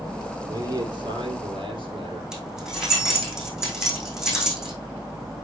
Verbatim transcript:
Maybe it signs the last letter.